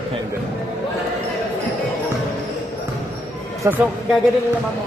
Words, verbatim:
Sasok, gagaling lang naman mo.